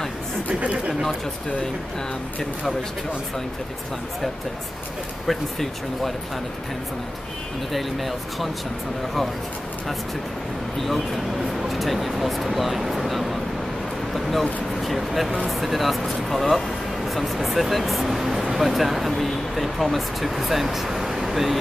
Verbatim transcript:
and not just doing um, giving coverage to unscientific climate skeptics. Britain's future and the wider planet depends on it, and the Daily Mail's conscience and their heart has to be open to taking a hostile line from now on. But no clear commitments. They did ask us to follow up with some specifics, but uh, and we they promised to present the